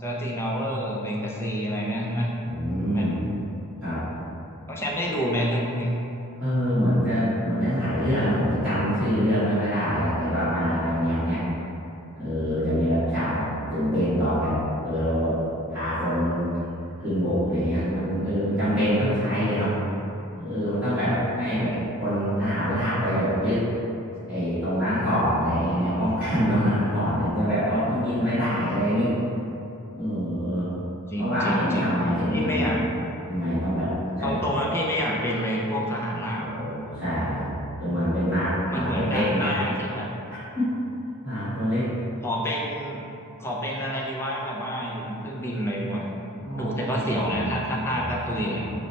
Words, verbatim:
สถิติเราก็หนึ่งกับสี่อะไรเงี้ยใช่ไหมอืมครับต้องแชมป์ได้ดูไหมเรื่องพวกนี้เออเหมือนจะเหมือนจะหาเรื่องอะผมก็จำชื่อเรื่องไม่ค่อยได้อะแต่ว่ามาแนวแนวเนี้ยเออจะมีแบบฉากแบบตื่นเต้นตอนแบบเออเราแบบพาคนขึ้นบกอะไรเงี้ยมันเออมันจำเป็นต้องใช้เลยเนาะเออมันต้องแบบให้แบบคนทหารลากไปแบบยึดไอ้ตรงนั้นก่อนอะไรเงี้ยแนวป้องกันตรงนั้นก่อนถึงจะแบบเอาเครื่องบินไปได้อะไรอย่างงี้เออเพจริงราะว่าจริงจริงทำไมถึงพี่ไม่อยากทำไมต้องแบบได้ เอาตรงแล้วพี่ไม่อยากเป็นเลยพวกทหารลากอะโอ้ใช่ครับคือมันเป็นหมากหมันอึดมากเล็กๆเนาะอัดมากที่แบบหมากตัวเล็กขอเป็นขอเป็นอะไรดีวะแบบว่าอยู่บนเครื่องบินเลยดีกว่าอ๋อดูเสร็จก็เสียวแล้วถ้าถ้าพลาดก็คือเลย